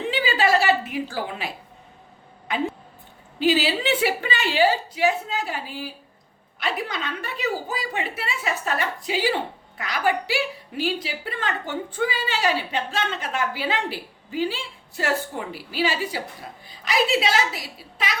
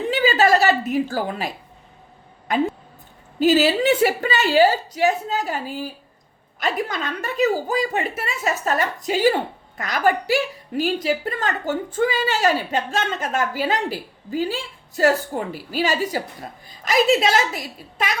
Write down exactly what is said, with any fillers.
అన్ని విధాలుగా దీంట్లో ఉన్నాయి. అన్ని నేను ఎన్ని చెప్పినా ఏది చేసినా కానీ అది మనందరికీ ఉపయోగపడితేనే చేస్తా, అలా చెయ్యను. కాబట్టి నేను చెప్పిన మాట కొంచెమైనా కానీ పెద్దన్న కదా వినండి, విని చేసుకోండి. నేను అది చెప్తున్నాను. అయితే ఇది ఎలా